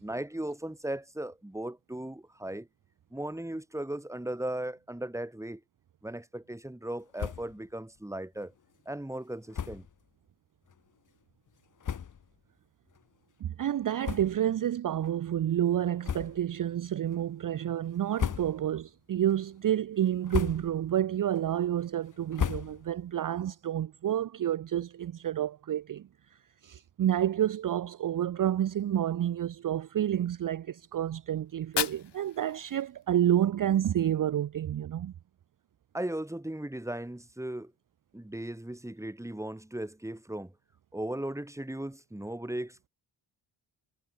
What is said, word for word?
Night you often sets uh, both too high. Morning you struggles under the under that weight. When expectation drop, effort becomes lighter and more consistent. And that difference is powerful. Lower expectations remove pressure, not purpose. You still aim to improve, but you allow yourself to be human. When plans don't work, you adjust instead of quitting. Night you stops over promising, morning you stop feelings like it's constantly failing. And that shift alone can save a routine, you know. I also think we designs uh, days we secretly wants to escape from. Overloaded schedules, no breaks,